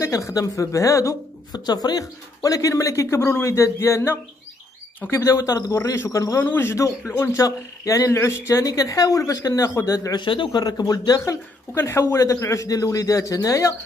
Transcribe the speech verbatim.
كنخدم بهادو في التفريخ، ولكن ملي كيكبروا الوليدات ديالنا وكيبداو يطردقوا الريش وكنبغيو نوجدوا الانثى يعني العش الثاني، كنحاول باش كناخذ هذا العش هذا وكنركبوا للداخل وكنحول هذاك العش ديال الوليدات هنايا